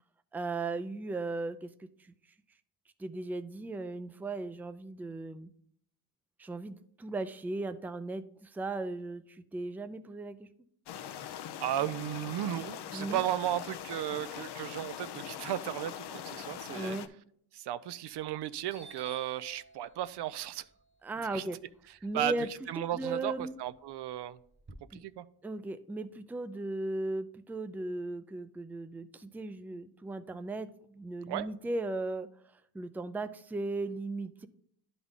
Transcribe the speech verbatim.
Heu, eu, heu, qu'est-ce que tu tu tu tu t'es déjà dit, heu, une fois: «Et j'ai envie de j'ai envie de tout lâcher, internet, tout ça», heu, tu t'es jamais posé la question? Ah, non, non, c'est pas Mmh. vraiment un truc, heu, que que j'ai en tête de quitter internet ou quoi que ce soit, c'est Mmh. c'est un peu ce qui fait mon métier donc heu, je pourrais pas faire en sorte de Ah OK. quitter, bah, Mais de heu, quitter plutôt mon ordinateur quoi, de c'est un peu un peu compliqué quoi. OK, mais plutôt de plutôt de que que de de quitter je tout internet, de Ouais. limiter, heu, le temps d'accès, limiter